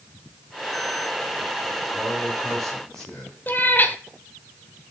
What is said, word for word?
Oh, close. Yeah.